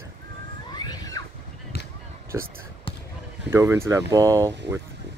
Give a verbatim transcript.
just dove into that ball with